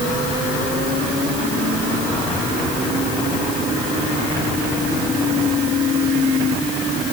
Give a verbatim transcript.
(no speech)